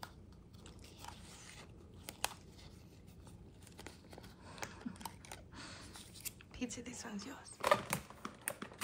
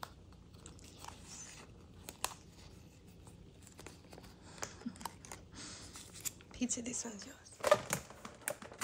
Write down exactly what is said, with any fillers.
Pizza, this one's yours.